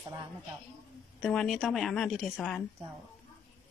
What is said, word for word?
สบายนะเจ้าถึงวันนี้ต้องไปอาบน้ำที่เทศบาลเจ้า